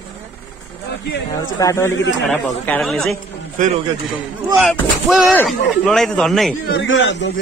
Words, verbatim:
बाटो अलिकति खराब भएको कारणले चाहिँ फेरि हो क्या लडाई त झन्नै